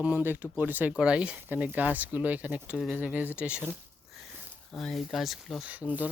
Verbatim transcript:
সম্বন্ধে একটু পরিচয় করাই। এখানে গাছগুলো, এখানে একটু ভেজিটেশন, এই গাছগুলো সুন্দর।